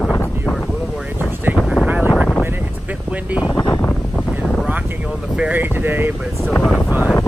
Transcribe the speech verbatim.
New York, a little more interesting. I highly recommend it. It's a bit windy and rocking on the ferry today, but it's still a lot of fun.